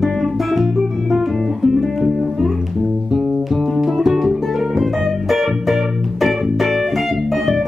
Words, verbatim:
(no speech)